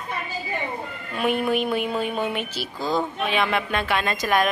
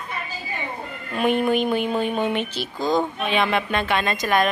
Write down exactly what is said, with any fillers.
मुई मुई मुई मुई मुई मुई चीकू। और यहाँ मैं अपना गाना चला रहा हूँ।